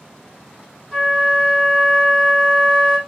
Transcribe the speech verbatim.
(no speech)